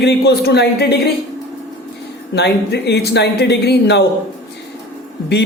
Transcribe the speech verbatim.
equals to ninety degree, ninety, each ninety degree. Now B